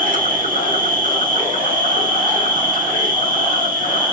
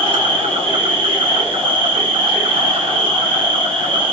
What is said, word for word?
(no speech)